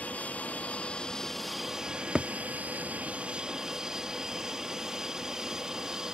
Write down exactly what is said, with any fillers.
(no speech)